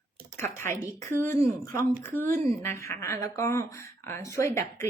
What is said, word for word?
ขับถ่ายดีขึ้นคล่องขึ้นนะคะแล้วก็ช่วยดับกลิ่น